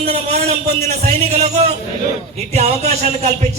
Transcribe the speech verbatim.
మరణం పొందిన సైనికులకు ఇట్టి అవకాశాలు కల్పించారు.